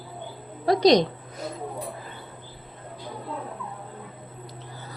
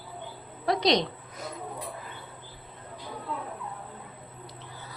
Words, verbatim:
Okay.